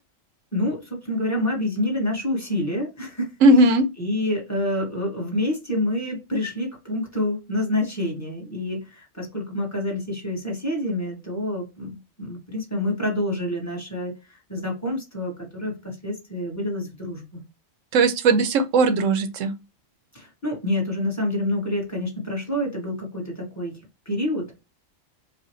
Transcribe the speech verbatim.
Ну, собственно говоря, мы объединили наши усилия, Мгм. и, э, э, вместе мы пришли к пункту назначения. И поскольку мы оказались еще и соседями, то, м, м, в принципе, мы продолжили наше знакомство, которое впоследствии вылилось в дружбу. То есть вы до сих пор дружите? Ну, нет, уже на самом деле много лет, конечно, прошло. Это был какой-то такой период.